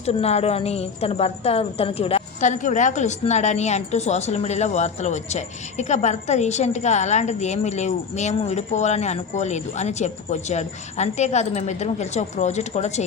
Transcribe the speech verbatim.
ఇస్తున్నాడు అని తన భర్త తనకి విడా తనకి విడాకులు ఇస్తున్నాడని అంటూ సోషల్ మీడియాలో వార్తలు వచ్చాయి. ఇక భర్త రీసెంట్గా అలాంటిది ఏమీ లేవు, మేము విడిపోవాలని అనుకోలేదు అని చెప్పుకొచ్చాడు. అంతేకాదు మేమిద్దరం కలిసి ఒక ప్రాజెక్ట్ కూడా